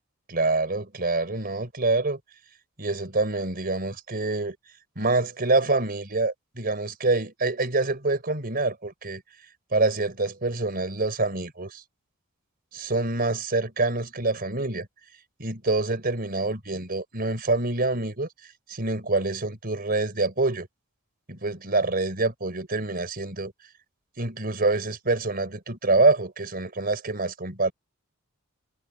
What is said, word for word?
Claro, claro, no, claro. Y eso también, digamos que más que la familia, digamos que ahí, ahí, ahí ya se puede combinar, porque para ciertas personas los amigos son más cercanos que la familia y todo se termina volviendo no en familia o amigos, sino en cuáles son tus redes de apoyo. Y pues las redes de apoyo termina siendo incluso a veces personas de tu trabajo, que son con las que más compartes.